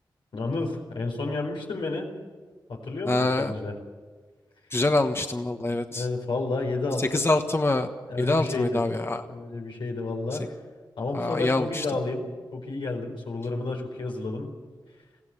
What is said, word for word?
Anıl en son yenmiştin beni. Hatırlıyor musun Ha, sence? güzel almıştım vallahi, evet. Evet vallahi yedi altı. sekiz altı mı? Öyle yedi bir altı mıydı şeydi. abi ya? Öyle bir şeydi vallahi. Sek- Ama bu Aa, sefer iyi çok iyi almıştım. aldım. Çok iyi geldim. Sorularımı da çok iyi hazırladım.